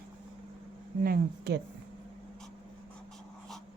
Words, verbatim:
หนึ่งเจ็ด